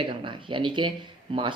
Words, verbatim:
करना, यानी कि